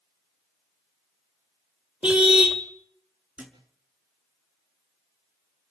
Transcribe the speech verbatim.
(no speech)